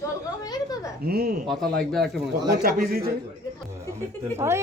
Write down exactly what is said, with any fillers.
জল গরম হয়ে গেছে দাদা হুম পাতা লাগবে একটা মনে চাপিয়ে দিয়েছে